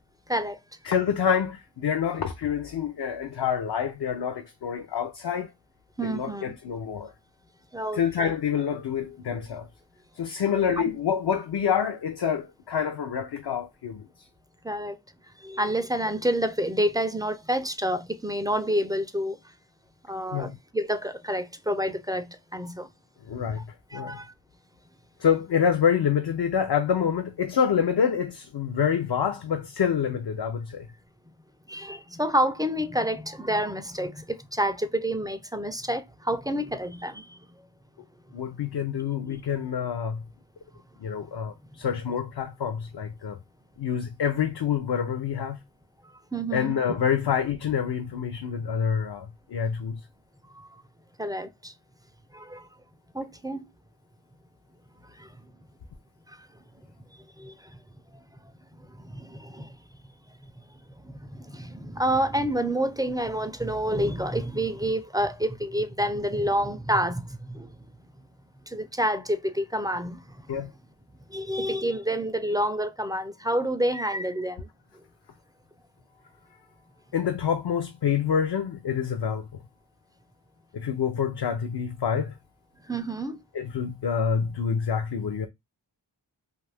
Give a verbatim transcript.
Correct. Till the time they are not experiencing uh, entire life, they are not exploring outside, they will not Mm-hmm. get to know more. Till Okay. time they will not do it themselves. So similarly, what, what we are, it's a kind of a replica of humans. Correct. Unless and until the fa- data is not fetched, uh, it may not be able to uh, Yeah. give the cor- correct, provide the correct answer. Right, right. So it has very limited data at the moment. It's not limited, it's very vast, but still limited, I would say. So how can we correct their mistakes? If ChatGPT makes a mistake, how can we correct them? What we can do, we can uh, you know uh, search more platforms, like uh, use every tool whatever we have, Mm-hmm. and uh, verify each and every information with other uh, A I tools. Correct. Okay. Uh, and one more thing I want to know, like uh, if we give uh, if we give them the long tasks to the Chat G P T command, Yeah. if we give them the longer commands, how do they handle them? In the topmost paid version, it is available. If you go for ChatGPT five, Mm-hmm. it will uh, do exactly what you